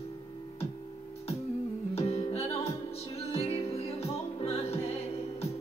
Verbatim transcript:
(no speech)